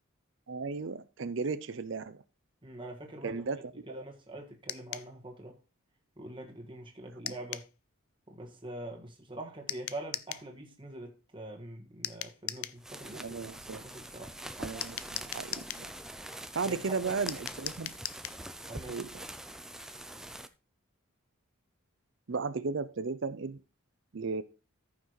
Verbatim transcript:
ايوه كان جليتش في اللعبة. أمم، أنا فاكر برضو كان ده حاجات زي كده، ناس قعدت تتكلم عنها فترة، يقول لك ده دي مشكلة في اللعبة. وبس بس بصراحة كانت هي فعلا أحلى بيس نزلت آم، في النسخة الألتيمت ايوه السنة اللي فاتت بصراحة. ايوه حقيقي. بعد كده بقى البلايستيشن، عملوا إيه؟ بعد كده ابتديت انقل